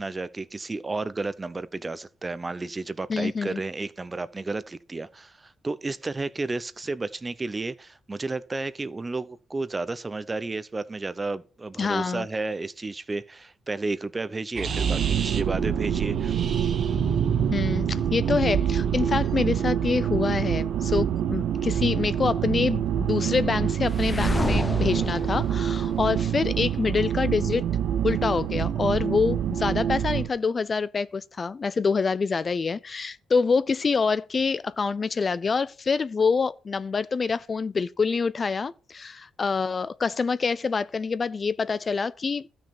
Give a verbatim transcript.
ना जाके किसी और गलत नंबर पे जा सकता है। मान लीजिए जब आप हम्म टाइप कर हम्म रहे हैं एक नंबर आपने गलत लिख दिया, तो इस तरह के रिस्क से बचने के लिए मुझे लगता है कि उन लोगों को ज्यादा समझदारी है, इस बात में ज्यादा भरोसा हाँ। है इस चीज पे। पहले एक रुपया भेजिए, फिर बाकी की चीजें बाद में भेजिए। हम्म ये तो है। इनफैक्ट मेरे साथ ये हुआ है। सो किसी मेरे को अपने दूसरे बैंक से अपने बैंक में भेजना था, और फिर एक मिडिल का डिजिट उल्टा हो गया, और वो ज्यादा पैसा नहीं था, दो हजार रुपए कुछ था, वैसे दो हजार भी ज्यादा ही है। तो वो किसी और के अकाउंट में चला गया, और फिर वो नंबर तो मेरा फोन बिल्कुल नहीं उठाया। कस्टमर केयर से बात करने के बाद ये पता चला कि